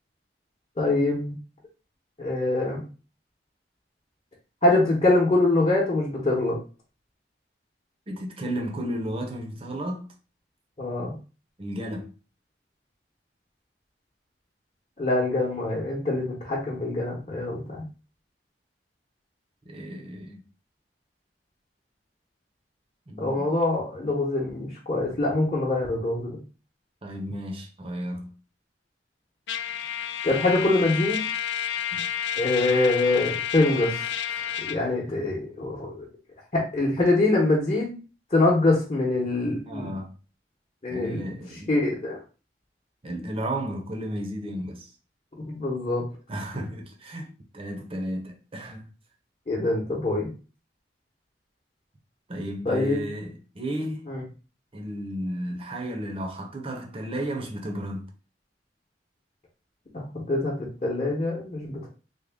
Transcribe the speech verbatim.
طيب. آه، حاجة بتتكلم كل اللغات ومش بتغلط. بتتكلم كل اللغات ومش بتغلط. اه. القلم. لا، القلم واحد. انت اللي بتتحكم في القلم فهي غلط عادي. إيه. هو مم. موضوع لغز مش كويس، لا ممكن نغير اللغز ده. طيب ماشي غير. طيب، حاجة كل ما تزيد آه، تنقص. يعني ت- الحاجة دي لما تزيد تنقص من ال... اه. من إيه. الشيء ده. ال- العمر كل ما يزيد ينقص. بالظبط. تلاتة تلاتة. كده انت بوينت. طيب طيب. آه، ايه مم. الحاجة اللي لو حطيتها في التلاجة مش بتبرد؟ لو حطيتها في التلاجة مش بتفضل.